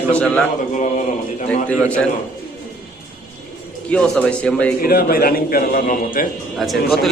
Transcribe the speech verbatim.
মাশাআল্লাহ দেখতে পাচ্ছেন কি অবস্থা ভাই সিয়াম ভাই? এটা ভাই রানিং প্যারালার রহমতে। আচ্ছা কত